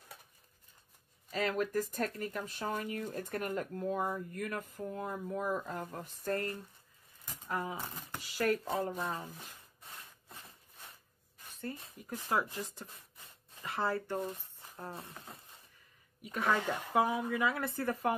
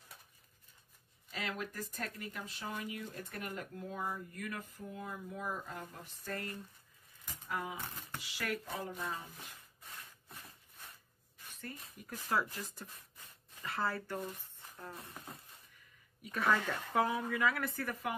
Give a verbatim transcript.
And with this technique I'm showing you, it's going to look more uniform, more of a same um, shape all around. See? You can start just to hide those, um, you can hide that foam. You're not going to see the foam